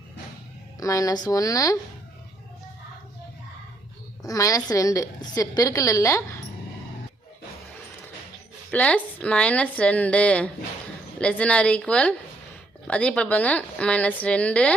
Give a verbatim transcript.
minus ஒன்று minus ரெண்டு பெருக்கல் இல்லை ப்ளஸ் மைனஸ் ரெண்டு லெஸ் தென் ஆர் ஈக்குவல் அதே பார்ப்பாங்க மைனஸ் ரெண்டு